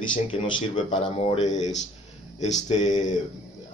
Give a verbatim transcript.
Dicen que no sirve para amores, este...